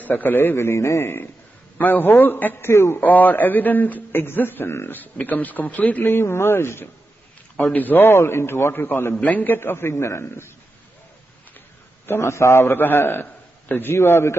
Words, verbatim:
sakale viline. My whole active or evident existence becomes completely merged or dissolved into what we call a blanket of ignorance. Tamasa vrataha, the jiva becomes